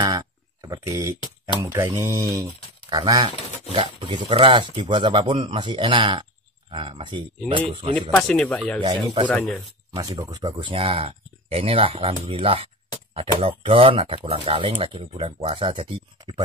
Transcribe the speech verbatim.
Nah, seperti yang muda ini, karena enggak begitu keras, dibuat apapun masih enak. Nah, masih ini bagus, masih ini pas bagus. Ini Pak ya, ya ini ukurannya pas, masih bagus-bagusnya. Ya inilah alhamdulillah ada lockdown, ada kolang kaling, lagi bulan puasa, jadi